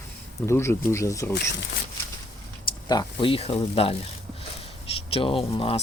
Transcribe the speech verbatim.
Дуже-дуже зручно. Так, поїхали далі. Що у нас